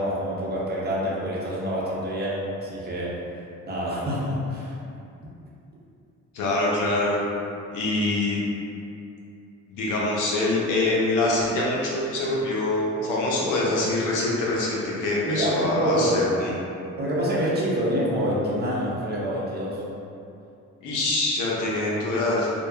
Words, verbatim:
un poco expectante porque le está yendo bastante bien, así que nada. Claro, claro. Y digamos, él, él, él hace ya mucho se volvió famoso o es así reciente, reciente que Y empezó hace a, a hacer poco, boom. porque pasa que es chico, tiene como veintiún años, creo, veintidós. Ish, ya tiene tu edad.